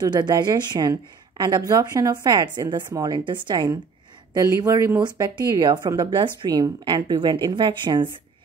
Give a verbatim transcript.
to the digestion and absorption of fats in the small intestine. The liver removes bacteria from the bloodstream and prevents infections.